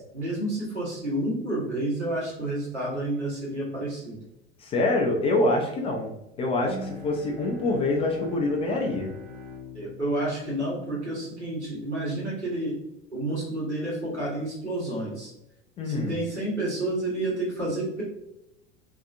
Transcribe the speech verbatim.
Mesmo se fosse um por vez, eu acho que o resultado ainda seria parecido. Sério? Eu acho que não. Eu acho que se fosse um por vez, eu acho que o gorila ganharia. Eu eu acho que não, porque é o seguinte, imagina que ele, o músculo dele é focado em explosões. Se tem Uhum. cem pessoas, ele ia ter que fazer